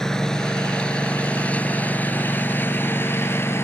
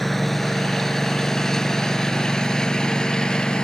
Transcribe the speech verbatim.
(no speech)